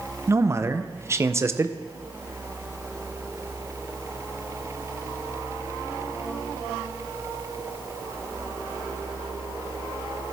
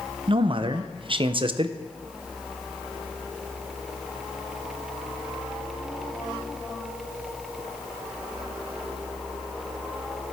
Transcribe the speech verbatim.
No, Mother, she insisted.